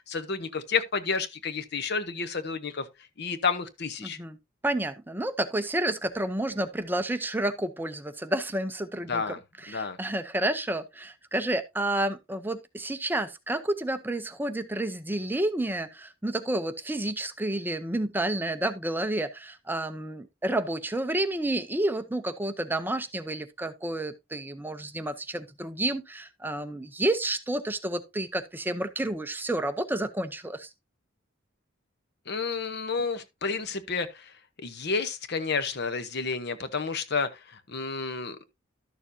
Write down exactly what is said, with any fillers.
сотрудников техподдержки, каких-то еще других сотрудников, и там их тысячи. Мгм. Понятно. Ну, такой сервис, которым можно предложить широко пользоваться, да, своим сотрудникам. Да, да. Хорошо. Скажи, а вот сейчас как у тебя происходит разделение, ну, такое вот физическое или ментальное, да, в голове, ам, рабочего времени и вот, ну, какого-то домашнего, или в какое ты можешь заниматься чем-то другим? Ам, есть что-то, что вот ты как-то се маркируешь: "Всё, работа закончилась"? М, ну, в принципе, есть, конечно, разделение, потому что, м